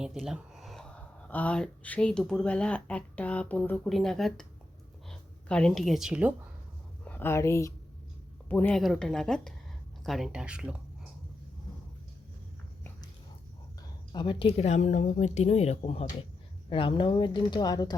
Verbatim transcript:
নিয়ে দিলাম। আর সেই দুপুরবেলা একটা পনেরো কুড়ি নাগাদ কারেন্ট গেছিলো, আর এই পৌনে এগারোটা নাগাদ কারেন্ট আসলো। আবার ঠিক রামনবমীর দিনও এরকম হবে। রামনবমীর দিন তো আরও